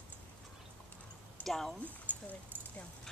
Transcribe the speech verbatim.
Down. Down.